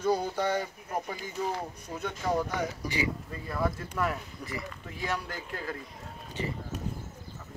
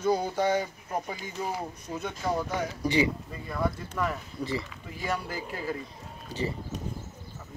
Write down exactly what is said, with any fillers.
जो होता है प्रॉपर्ली जो सोजत का होता है जी, देखिए हाथ जितना है जी, तो ये हम देख के खरीदते हैं जी।